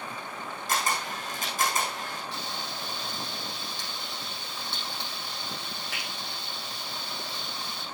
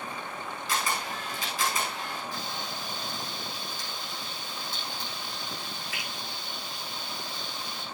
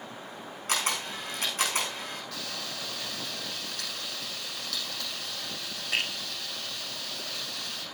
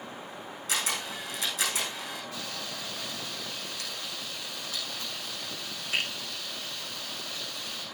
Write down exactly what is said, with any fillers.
(no speech)